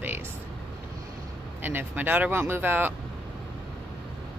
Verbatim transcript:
space. And if my daughter won't move out,